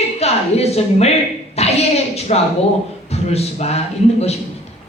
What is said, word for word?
그러니까 예수님을 나의 주라고 부를 수가 있는 것입니다.